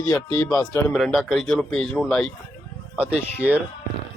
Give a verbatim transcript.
ਦੀ ਹੱਟੀ bus stand Mirinda. ਕਰੀ ਚਲੋ ਪੇਜ ਨੂੰ ਲਾਈਕ ਅਤੇ ਸ਼ੇਅਰ।